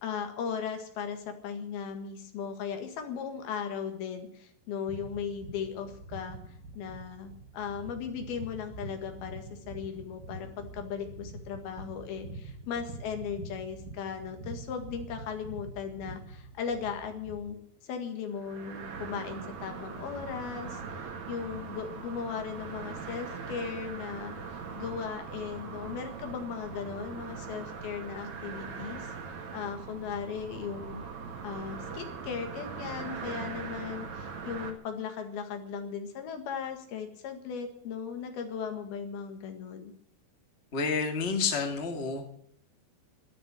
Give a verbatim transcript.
ah, oras para sa pahinga mismo. Kaya isang buong araw din 'no, yung may day off ka na, ah, mabibigay mo lang talaga para sa sarili mo para pagkabalik mo sa trabaho, eh, mas energized ka 'no. Ta's huwag din kakalimutan na alagaan yung sarili mo, yung kumain sa tamang oras, yung gu gumawa rin ng mga self-care na gawain 'no. Meron ka bang mga gano'n, mga self-care na activities? Ah, kunwari yung, ah, skincare ganyan o kaya naman yung paglakad-lakad lang din sa labas kahit saglit 'no, nagagawa mo ba yung mga gano'n? Well, minsan oo.